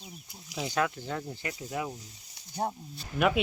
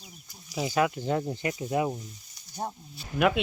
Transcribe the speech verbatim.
કઈ સાટું જાજુ સેટું જવું નક્કી